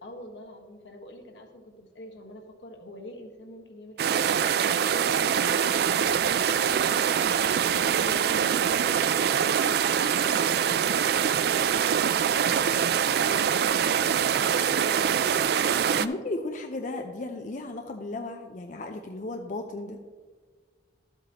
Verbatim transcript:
اه والله العظيم، فانا بقول لك انا اصلا كنت بسالك عشان عماله افكر هو ليه الانسان ممكن يعمل حاجه زي كده. ممكن يكون حاجة ده دي ليها علاقة باللاوعي، يعني عقلك اللي هو الباطن ده.